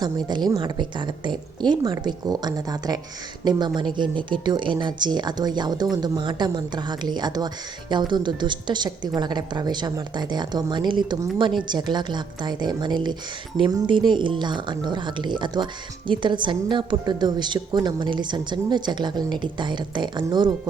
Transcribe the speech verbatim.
ಸಮಯದಲ್ಲಿ ಮಾಡಬೇಕಾಗತ್ತೆ. ಏನು ಮಾಡಬೇಕು ಅನ್ನೋದಾದರೆ, ನಿಮ್ಮ ಮನೆಗೆ ನೆಗೆಟಿವ್ ಎನರ್ಜಿ ಅಥವಾ ಯಾವುದೋ ಒಂದು ಮಾಟ ಮಂತ್ರ ಆಗಲಿ ಅಥವಾ ಯಾವುದೋ ಒಂದು ದುಷ್ಟಶಕ್ತಿ ಒಳಗಡೆ ಪ್ರವೇಶ ಮಾಡ್ತಾ ಇದೆ ಅಥವಾ ಮನೇಲಿ ತುಂಬಾ ಜಗಳಗಳಾಗ್ತಾ ಇದೆ, ಮನೇಲಿ ನೆಮ್ಮದಿನೇ ಇಲ್ಲ ಅನ್ನೋರಾಗಲಿ ಅಥವಾ ಈ ಥರದ ಸಣ್ಣ ಪುಟ್ಟದ್ದು ವಿಷಯಕ್ಕೂ ನಮ್ಮ ಮನೇಲಿ ಸಣ್ಣ ಸಣ್ಣ ಜಗಳಗಳು ನಡೀತಾ ಇರುತ್ತೆ ಅನ್ನೋರು ಕೂಡ